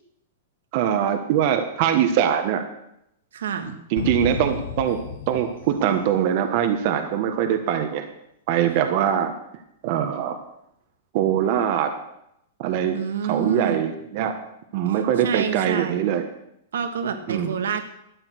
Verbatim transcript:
เอ่อที่ว่าภาคอีสานน่ะค่ะจริงๆนะต้องต้องต้องพูดตามตรงเลยนะภาคอีสานก็ไม่ค่อยได้ไปไงไปแบบว่าเอ่อโคราชอะไรเขาใหญ่เนี่ยไม่ค่อยได้ไปไกลแบบนี้เลยป้าก็แบบไปโคราช